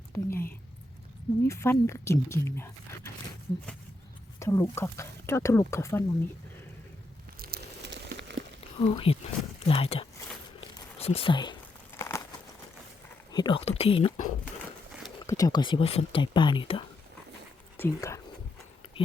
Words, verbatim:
ตัวใหญ่มันมีฟันก็กินกินเนี่ยทะลุคักเจ้าทะลุกับฟันตรงนี้โอ้เห็ดลายจ้ะสงสัยเห็ดออกทุกที่เนาะก็เจ้าก็สิว่าสนใจปลานี่ตัวจริงค่ะ